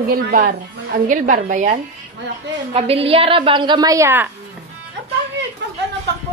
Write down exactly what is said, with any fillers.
Gilbar. Ang Gilbar ba yan? Kabilyara ba ang gamaya? Ang pangit. Pag ano, pag